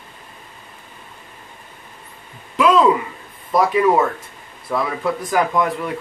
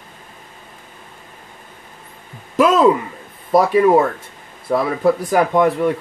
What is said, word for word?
Boom! Fucking worked. So I'm going to put this on pause really quick.